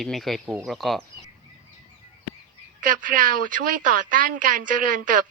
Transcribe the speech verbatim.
ไม่เคยปลูกแล้วก็กะเพราช่วยต่อต้านการเจริญเติบ